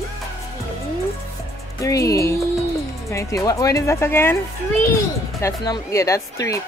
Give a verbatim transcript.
Three. Three. twenty-two. What word is that again? Three. That's num. Yeah, that's three.